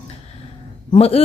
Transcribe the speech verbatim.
มือ